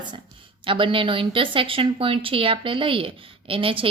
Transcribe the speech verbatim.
આ બંનેનો intersection point છે એ આપણે લઈએ, એને છે